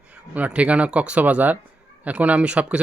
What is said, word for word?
ওনার ঠিকানা কক্সবাজার। এখন আমি সব কিছু